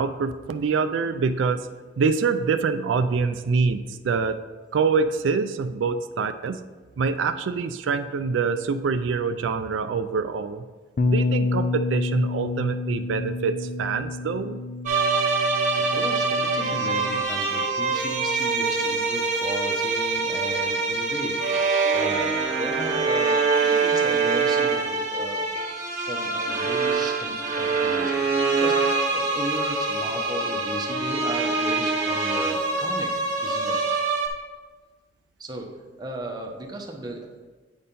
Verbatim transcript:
outperform the other because they serve different audience needs. The coexist of both styles might actually strengthen the superhero genre overall. Do you think competition ultimately benefits fans though? Of course, competition benefits fans by pushing studios to improve quality and innovate. But there are critics that also uh, from unleash criticism. Because is Marvel or D C, they are based on the comic, isn't it? So, uh, because of the